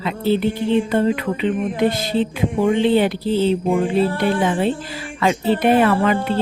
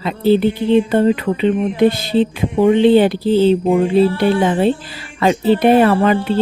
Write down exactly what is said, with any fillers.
আর এদিকে কিন্তু আমি ঠোঁটের মধ্যে শীত পড়লেই আর কি এই বোরোলিনটাই লাগাই, আর এটাই আমার দিয়ে